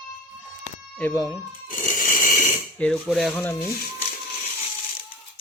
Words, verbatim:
এবং এর উপরে এখন আমি